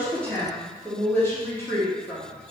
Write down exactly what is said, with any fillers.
attack the militia retreated from.